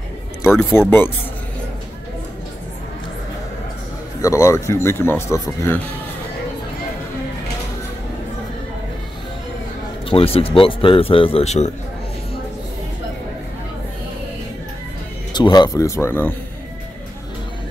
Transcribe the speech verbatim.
thirty-four bucks. Got a lot of cute Mickey Mouse stuff up here. twenty-six bucks. Paris has that shirt. Too hot for this right now.